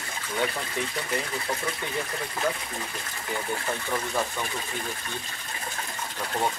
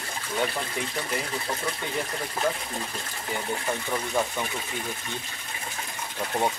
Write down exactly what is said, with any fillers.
Levantei também, vou só proteger essa daqui da suja, que é dessa improvisação que eu fiz aqui para colocar